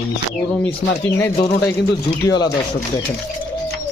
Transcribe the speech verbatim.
কোনো মিসমার্কিং নেই, দোনোটাই কিন্তু জুটিওয়ালা দর্শক দেখেন।